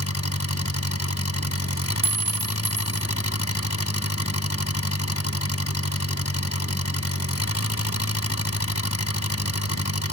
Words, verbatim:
(no speech)